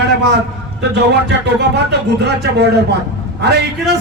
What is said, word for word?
तर जवळच्या टोकापात तर गुजरातच्या बॉर्डर पात. अरे इकडे